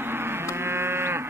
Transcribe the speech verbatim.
(no speech)